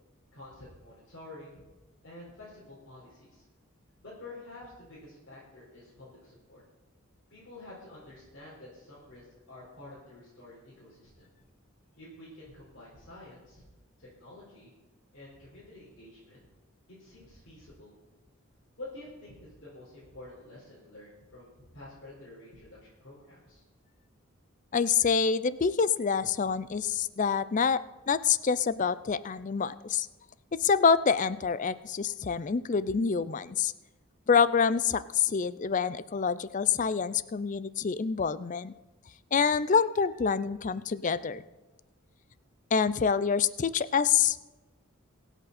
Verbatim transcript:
constant monitoring, and flexible policies. But perhaps the biggest factor is public support. People have to understand that some risks are part of the restored ecosystem. If we can combine science, technology, and community engagement, it seems feasible. What do you think is the most important lesson learned from past predator reintroduction programs? I say the biggest lesson is that not not just about the animals. It's about the entire ecosystem, including humans. Programs succeed when ecological science, community involvement, and long-term planning come together. And failures teach us